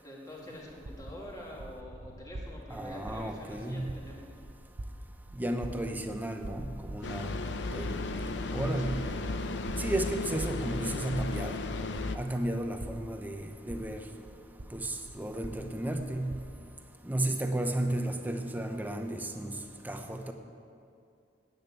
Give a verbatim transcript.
Todos tienen su computadora o, o teléfono. Ah, ok. Ya no tradicional, ¿no? Como una... Ahora, sí, es que pues eso, como dices, ha cambiado. Ha cambiado la forma de, de ver, pues, o de entretenerte. No sé si te acuerdas, antes las teles eran grandes, unos cajotas.